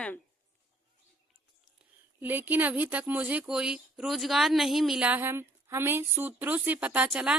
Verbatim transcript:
लेकिन अभी तक मुझे कोई रोजगार नहीं मिला है। हमें सूत्रों से पता चला